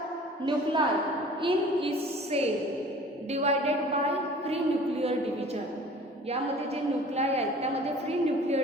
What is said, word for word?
nuclei in each cell divided by free nuclear division. यामध्ये जे nuclei आहेत त्यामध्ये फ्री न्यूक्लियर